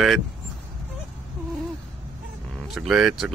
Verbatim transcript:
Saglit. Saglit, saglit.